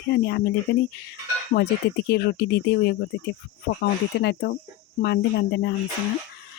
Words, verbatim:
थियो अनि हामीले पनि म चाहिँ त्यतिकै रोटी दिँदै उयो गर्दै थिएँ, पकाउँदै थिएँ, नै त मान्दै मान्दैन हामीसँग।